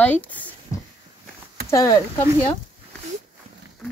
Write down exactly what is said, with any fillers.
Lights. Sarah, come here.